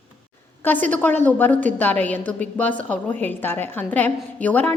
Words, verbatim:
ಕಸಿದುಕೊಳ್ಳಲು ಬರುತ್ತಿದ್ದಾರೆ ಎಂದು big boss ಅವರು ಹೇಳ್ತಾರೆ. ಅಂದರೆ ಯುವರಾಣಿ